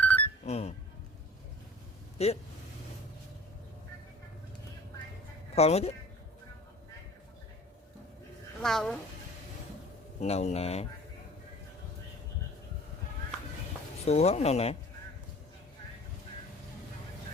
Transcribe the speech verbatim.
อืมtiếp còn mới tiếp màu nào nè xu hướng nào nè